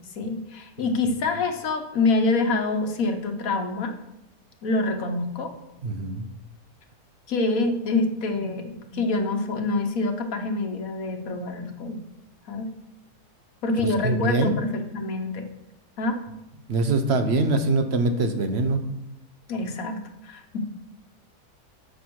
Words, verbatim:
¿sí? Y quizás eso me haya dejado cierto trauma, lo reconozco, uh-huh. que, este, que yo no, fue, no he sido capaz en mi vida de probar alcohol, ¿sabes? Porque pues yo recuerdo bien. perfectamente. ¿Ah? Eso está bien, así no te metes veneno. Exacto.